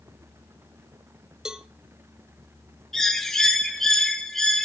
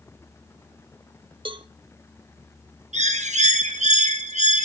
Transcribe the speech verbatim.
(no speech)